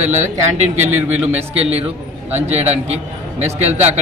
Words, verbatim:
క్యాంటీన్కి వెళ్ళిరు, వీళ్ళు మెస్కి వెళ్ళిరు లంచ్ చేయడానికి. మెస్కి వెళ్తే అక్కడ